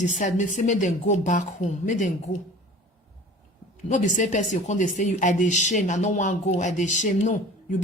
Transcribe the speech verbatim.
decide, me say, make them go back home. Make them go. No be say person you come, they say, you, I dey shame, I don't want to go, I dey shame. No. You